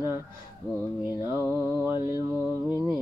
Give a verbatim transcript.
مؤمنا وللمؤمنين